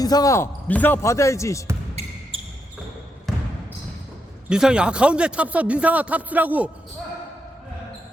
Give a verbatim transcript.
민상아, 민상아 받아야지. 민상이 아 가운데 탑서. 민상아 탑스라고.